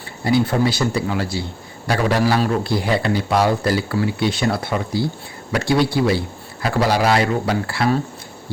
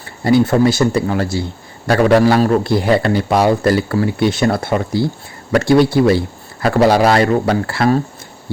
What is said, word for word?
and Information Technology. Dakabadan lang ro ki he kan Nepal Telecommunication Authority, but kiway kiway hakabalara ro ban khang